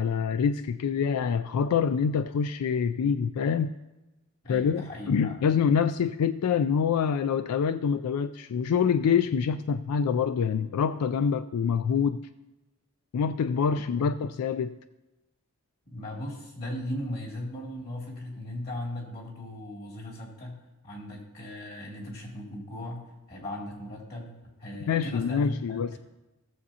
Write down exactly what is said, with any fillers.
ريسك كده يعني خطر ان انت تخش فيه، فاهم؟ ايوه ده حقيقي فعلا. فلازم نفسي في حته ان هو لو اتقبلت وما اتقبلتش. وشغل الجيش مش احسن حاجه برضو يعني، رابطه جنبك ومجهود وما بتكبرش، مرتب ثابت. ما بص، ده اللي ليه مميزات برضو، ان هو فكرة ان انت عندك برضو وظيفة ثابتة، عندك آه، ان انت مش هتموت من الجوع، هيبقى عندك مرتب، آه، كده ماشي كده انت. ماشي بس